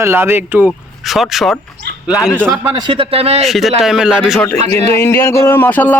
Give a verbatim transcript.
লাভে একটু short short লাভি শর্ট মানে শীতের টাইমে শীতের টাইমে লাভি শর্ট, কিন্তু ইন্ডিয়ান গরু মাশাআল্লাহ